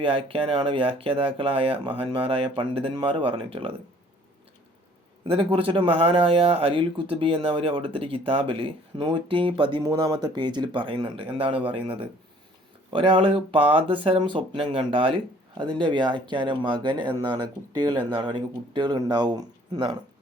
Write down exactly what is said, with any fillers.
വ്യാഖ്യാനമാണ് വ്യാഖ്യാതാക്കളായ മഹാന്മാരായ പണ്ഡിതന്മാർ പറഞ്ഞിട്ടുള്ളത്. ഇതിനെക്കുറിച്ചിട്ട് മഹാനായ അലിൽ കുത്തുബി എന്നവർ അവിടുത്തെ ഒരു കിതാബിൽ നൂറ്റി പതിമൂന്നാമത്തെ പേജിൽ പറയുന്നുണ്ട്. എന്താണ് പറയുന്നത്? ഒരാൾ പാദസരം സ്വപ്നം കണ്ടാൽ അതിൻ്റെ വ്യാഖ്യാനം മകൻ എന്നാണ്, കുട്ടികൾ എന്നാണ്, അല്ലെങ്കിൽ കുട്ടികൾ ഉണ്ടാവും എന്നാണ്.